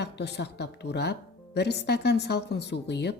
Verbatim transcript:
сақтап турап, бір стакан салқын су құйып,